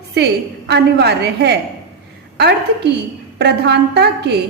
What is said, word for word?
से अनिवार्य है। अर्थ की प्रधानता के